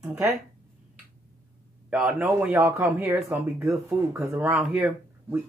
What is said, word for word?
Okay? Y'all know when y'all come here, it's going to be good food. Because around here, we